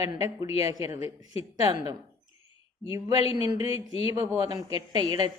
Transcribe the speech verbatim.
கண்ட குடியாகிறது. சித்தாந்தம். இவ்வழி நின்று ஜீவபோதம் கெட்ட இடத்தில்